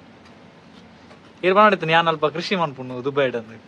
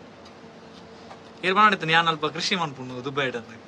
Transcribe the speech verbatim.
ಇರ್ಬಾಣ ಯಾನ್ ಅಲ್ಪ ಕೃಷಿ ಮನ್ಪುಣ್ಣು ದುಬೈಡ್ ಅಂದ್ರೆ